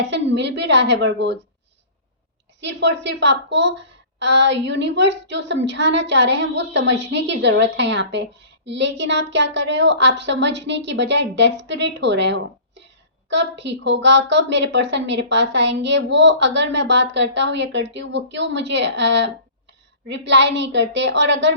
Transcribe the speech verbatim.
Lesson मिल भी रहा है वर्गोज। सिर्फ और सिर्फ आपको यूनिवर्स जो समझाना चाह रहे हैं वो समझने की ज़रूरत है यहाँ पे, लेकिन आप क्या कर रहे हो, आप समझने की बजाय डेस्परेट हो रहे हो। कब ठीक होगा, कब मेरे पर्सन मेरे पास आएंगे, वो अगर मैं बात करता हूँ या करती हूँ वो क्यों मुझे रिप्लाई नहीं करते, और अगर